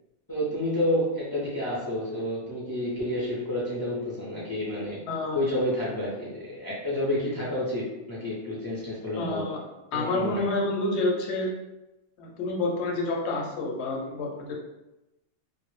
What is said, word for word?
তো তুমি তো একটা দিকে আছো, তো তুমি কি কেরিয়ার শিফট করার চিন্তা করতেছো নাকি, মানে ওই আহ, জবে থাকবে আর কি? যে একটা জবে কি থাকা উচিত, নাকি একটু চেঞ্জ টেঞ্জ করলে ভালো আহ, হতো? তোমার আমার কি মনে মনে হয়? হয় বন্ধু যে হচ্ছে আহ, তুমি বর্তমানে যে জবটা আছো বা তুমি বর্তমানে যে